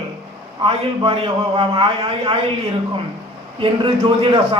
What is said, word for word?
ஆயுள் பாரிய ஆயுள் இருக்கும் என்று ஜோதிட